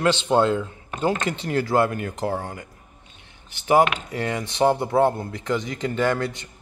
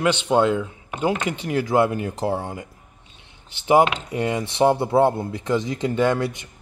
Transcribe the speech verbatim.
misfire, don't continue driving your car on it. Stop and solve the problem, because you can damage